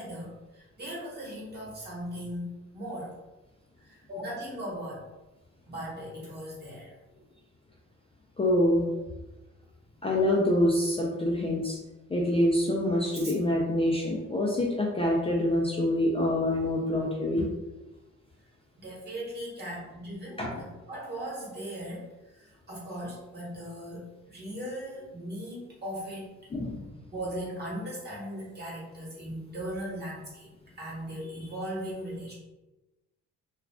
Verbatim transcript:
Together, there was a hint of something more. Nothing a word, but it was there. Oh, I love those subtle hints. It leaves so much to the imagination. Was it a character driven story or more plot heavy? Definitely character driven. The plot was there, of course, but the real meat of it was in understanding the characters' internal landscape and their evolving relationship.